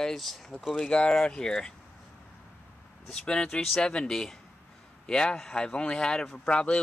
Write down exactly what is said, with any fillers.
Guys, look what we got out here. The Spinner three seventy. Yeah, I've only had it for probably